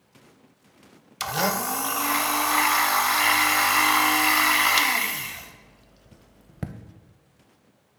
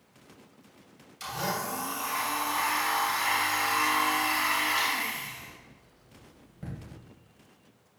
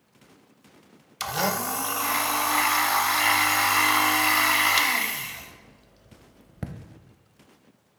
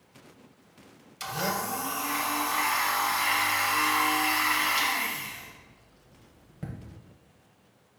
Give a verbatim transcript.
(no speech)